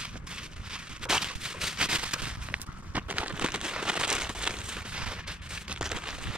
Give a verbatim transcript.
(no speech)